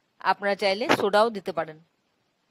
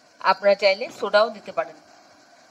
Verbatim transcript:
আপনারা চাইলে সোডাও দিতে পারেন।